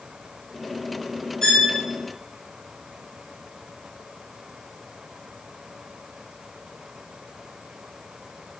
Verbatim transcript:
(no speech)